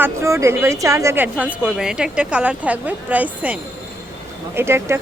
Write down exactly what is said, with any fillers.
মাত্র delivery charge আগে advance করবেন। এটা একটা কালার থাকবে, প্রাইস সেম। এটা একটা